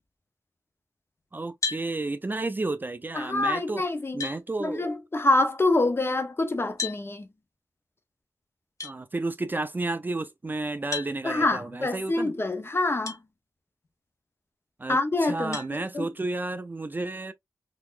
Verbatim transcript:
Okay, इतना easy होता है क्या? हाँ मैं तो इतना इजी। मैं तो मतलब हाफ तो हो गया, अब कुछ बाकी नहीं है। हाँ, फिर उसकी चाशनी आती है, उसमें डाल देने का हाँ रहता होगा, ऐसा बस ही होता है। सिंपल, हाँ। आ गया अच्छा, तुम्हें मैं तो। सोचू यार, मुझे